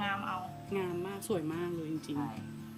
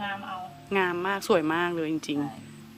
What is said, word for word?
งามเอางามมากสวยมากเลยจริงๆ